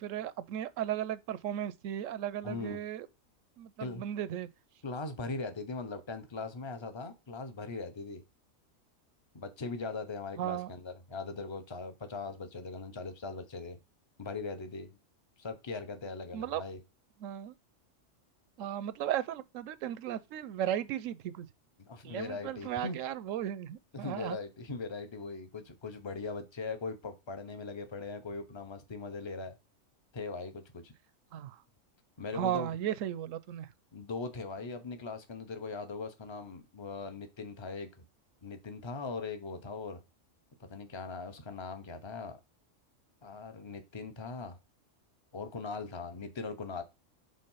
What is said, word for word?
फिर अपनी अलग अलग परफॉर्मेंस थी, अलग अलग हम मतलब क्ल- बंदे थे। क्लास भरी रहती थी, मतलब टेंथ क्लास में ऐसा था, क्लास भरी रहती थी। बच्चे भी ज्यादा थे हमारी क्लास के हाँ अंदर, याद है तेरे को? चार पचास बच्चे थे, कम चालीस पचास बच्चे थे। भरी रहती थी। सबकी हरकतें अलग अलग मतलब, भाई। हाँ हाँ, मतलब ऐसा लगता था टेंथ क्लास में वैरायटी सी थी कुछ। इलेवन ट्वेल्थ में वैरायटी। आके यार वो है। हाँ वैरायटी वैरायटी वही, कुछ कुछ बढ़िया बच्चे हैं, कोई प- पढ़ने में लगे पड़े हैं, कोई अपना मस्ती मजे ले रहा है। थे भाई कुछ कुछ। हाँ मेरे को तो हाँ, ये सही बोला तूने। दो थे भाई अपनी क्लास के अंदर, तेरे को याद होगा उसका नाम, अ, नितिन था एक। नितिन था और एक वो था, और पता नहीं क्या नाम, उसका नाम क्या था यार। नितिन था और कुणाल था, नितिन और कुणाल।